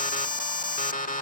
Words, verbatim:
(no speech)